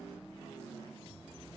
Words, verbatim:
(no speech)